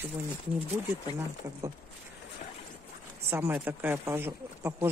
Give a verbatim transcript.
ничего не, не будет. Она как бы самая такая похожая